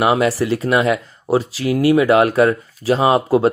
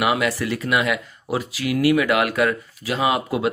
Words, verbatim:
नाम ऐसे लिखना है और चीनी में डालकर जहां आपको